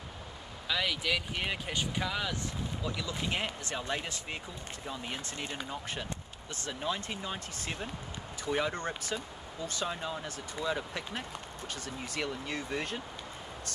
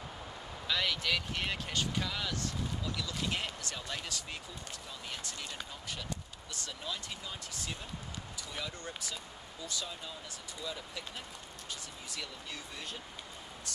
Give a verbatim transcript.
Hey, Dan here, Cash for Cars. What you're looking at is our latest vehicle to go on the internet in an auction. This is a nineteen ninety-seven Toyota Ripson, also known as a Toyota Picnic, which is a New Zealand new version.